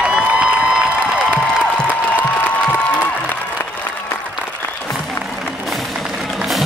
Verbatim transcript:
(no speech)